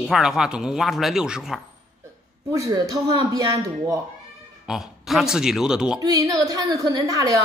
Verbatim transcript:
块的话，总共挖出来六十块。不是，他好像比俺多。哦，他自己留的多。对，那个坛子可能大了。